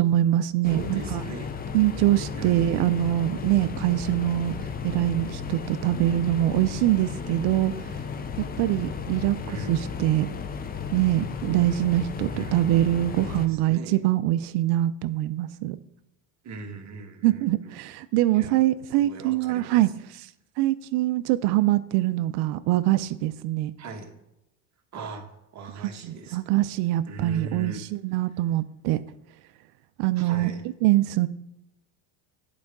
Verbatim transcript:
思いますね。なんか緊張してあの、ね、会社の偉い人と食べるのも美味しいんですけど、やっぱりリラックスして、ね、大事な人と食べるご飯が一番美味しいなって思います。うんうんうんうん。でもいや、さいす最ごいわ近は、はい、かります。最近ちょっとハマってるのが和菓子ですね。はい。ああ、和菓子です和菓か。子やっうぱり美味ーん。しいなと思って、あの、以はい。前住ん